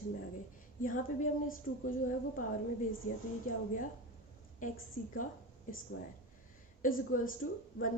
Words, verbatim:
में आ गए। यहाँ पे भी हमने इस टू को जो है वो पावर में भेज दिया, तो ये क्या हो गया, एक्स सी का square is equals to one